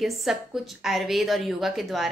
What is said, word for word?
कि सब कुछ आयुर्वेद और योगा के द्वारा